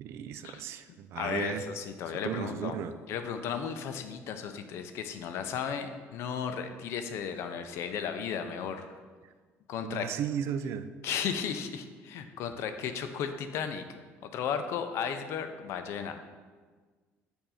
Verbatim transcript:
Y socio. A A ver, ver, socio, yo le su turno, su pregunto, turno. yo le pregunto una muy facilita, Sosito, es que si no la sabe, no retírese de la universidad y de la vida, mejor. ¿Cómo ¿Contra así, socio? qué, contra qué chocó el Titanic? ¿Otro barco? ¿Iceberg? ¿Ballena?